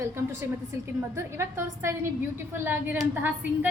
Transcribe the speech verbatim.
Welcome to Shrimati ಸಿಲ್ಕಿನ್ Maddur. ಇವಾಗ ತೋರಿಸ್ತಾ ಇದ್ದೀನಿ ಬ್ಯೂಟಿಫುಲ್ ಆಗಿರೋಂತಹ ಸಿಂಗಲ್